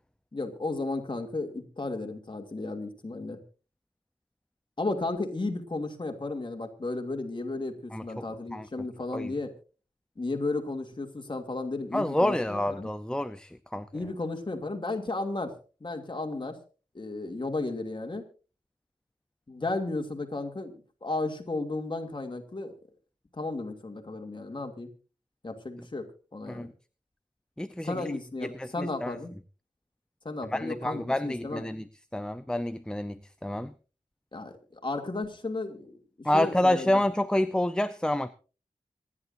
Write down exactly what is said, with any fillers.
Yok, o zaman kanka iptal ederim tatili ya, büyük ihtimalle. Ama kanka iyi bir konuşma yaparım yani, bak böyle böyle niye böyle Ama yapıyorsun, ben çok tatile kanka gideceğim çok falan ayıp. diye. Niye böyle konuşuyorsun sen falan derim. İyi Ha, bir zor ya konuşma abi, yaparım. da zor bir şey kanka İyi bir ya. konuşma yaparım. Belki anlar. Belki anlar. Ee, yola gelir yani. Gelmiyorsa da kanka aşık olduğumdan kaynaklı tamam demek zorunda kalırım yani. Ne yapayım? Yapacak bir şey yok ona Hı. yani. Hiçbir Sen şekilde git- hangisini yap? Sen gitmesini ne yapardın? istemezsin. Sen ne Ya ben yapardın? de Yok kanka kanka, ben gitsin de istemem. gitmeden hiç istemem. Ben de gitmeden hiç istemem. Ya arkadaşını şey yapayım Arkadaşlarıma yani. çok ayıp olacaksa ama